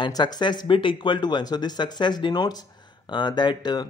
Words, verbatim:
and success bit equal to one. So this success denotes uh, that uh,